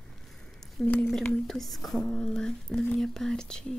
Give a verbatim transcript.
Me lembra muito escola, na minha parte